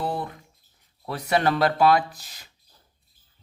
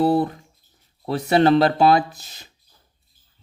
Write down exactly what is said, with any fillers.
question number पाँच,